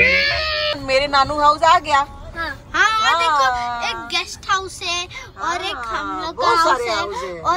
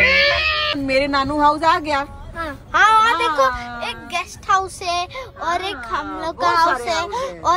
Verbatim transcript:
मेरे नानू हाउस आ गया। हाँ हाँ, हाँ। देखो एक गेस्ट हाउस है और एक हम लोग का हाउस है।